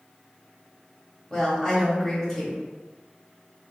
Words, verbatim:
Well, I don't agree with you.